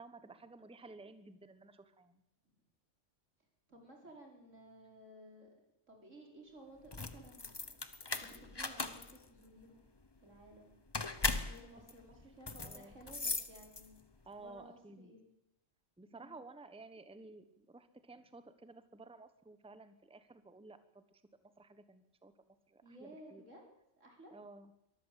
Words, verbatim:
لهم هتبقى حاجه مريحه للعين جدا ان انا اشوفها يعني. طب مثلا آه، طب ايه ايه شواطئ مثلا بتحبيها او ممكن تزوريها في العالم غير مصر؟ مصر فيها شواطئ حلوه بس يعني بره اه مصر اكيد. ايه؟ بصراحه وانا يعني ال... رحت كام شاطئ كده بس بره مصر، وفعلا في الاخر بقول لا برضه شاطئ مصر حاجه تانية، شاطئ مصر احلى ياه بكتير. بجد احلى. اه